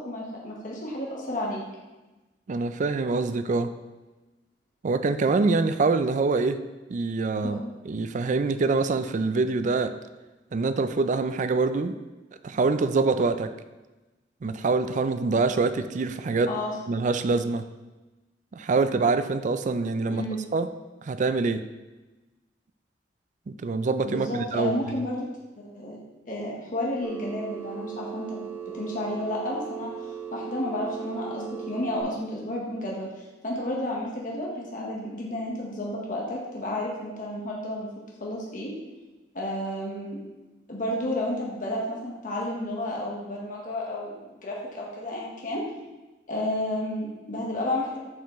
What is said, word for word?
وما تخ- ما تخليش الحاجة تأثر عليك. انا فاهم قصدك اه. هو كان كمان يعني حاول ان هو ايه ي- يفهمني كده مثلا في الفيديو ده ان انت المفروض اهم حاجة برضو تحاول انت تظبط وقتك. ما تحاول تحاول ما تضيعش وقت كتير في حاجات اه. ملهاش لازمة. حاول تبقى عارف انت اصلا يعني لما امم. تصحى هتعمل ايه، تبقى مظبط يومك من بالظبط. آه، الاول ممكن يعني. برضو ت- آه، حوار الجداول ده انا مش عارفه انت بتمشي عليه ولا لا، بس انا واحده ما بعرفش ان انا اظبط يومي او اظبط اسبوعي بدون جدول. فانت برضو لو عملت جدول هيساعدك جدا ان انت تظبط وقتك، تبقى عارف انت النهارده المفروض تخلص ايه. أم، برضو لو انت بدأت مثلا تتعلم لغة او برمجة او جرافيك او كده ايا كان، أم، هتبقى بقى محتاج